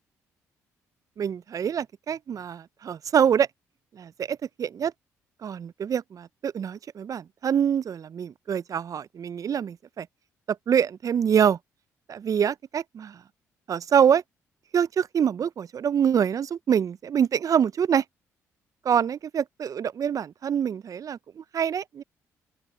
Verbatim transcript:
Mình thấy là cái cách mà thở sâu đấy là dễ thực hiện nhất. Còn cái việc mà tự nói chuyện với bản thân rồi là mỉm cười chào hỏi thì mình nghĩ là mình sẽ phải tập luyện thêm nhiều. Tại vì á, cái cách mà thở sâu ấy, trước trước khi mà bước vào chỗ đông người nó giúp mình sẽ bình tĩnh hơn một chút này. Còn ấy cái việc tự động viên bản thân mình thấy là cũng hay đấy, nh